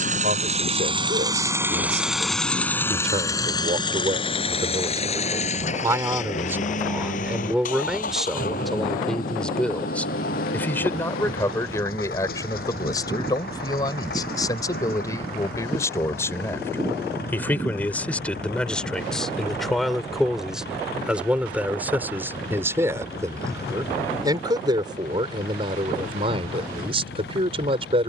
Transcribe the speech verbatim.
The officer said this innocently. He turned and walked away with a military agent. My honor is not gone and will remain so until I pay these bills. If you should not recover during the action of the blister, don't feel uneasy. Sensibility will be restored soon after. He frequently assisted the magistrates in the trial of causes as one of their assessors. His head, the matter, and could therefore, in the matter of mind at least, appear to much better